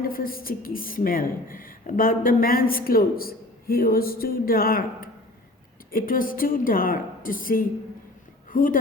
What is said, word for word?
of a sticky smell about the man's clothes. He was too dark. It was too dark to see who the